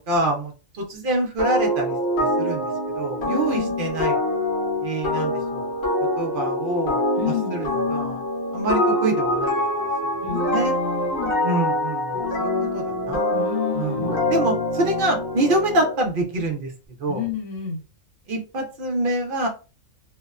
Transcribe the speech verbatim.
が、もう突然降られたりとかするんですけど、用意してない、ええ、なんでしょう、言葉をうん。発するのがあまり得意ではなかったりするんですね。うんうん、そういうことだな。ううん。でーん。も、それがにどめだったらできるんですけうんうど、ん。一発目は